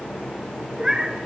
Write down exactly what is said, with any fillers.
(no speech)